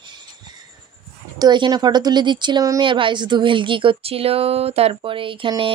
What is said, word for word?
তো এখানে ফটো তুলে দিচ্ছিলাম আমি, আর ভাই শুধু ভেলকি করছিল। তারপরে এখানে